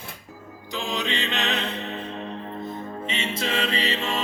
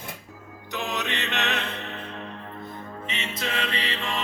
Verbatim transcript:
Dorime interimo